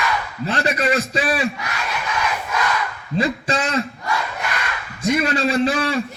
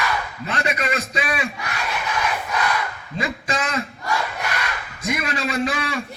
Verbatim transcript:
ಮಾದಕ ವಸ್ತು ಮುಕ್ತ ಜೀವನವನ್ನು